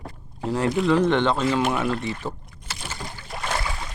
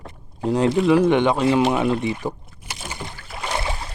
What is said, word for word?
Yun idol, lalaki ng mga ano dito.